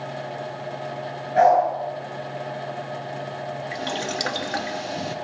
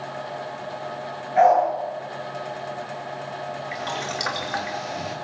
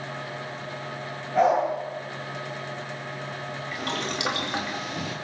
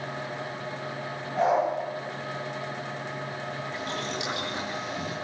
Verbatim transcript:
(no speech)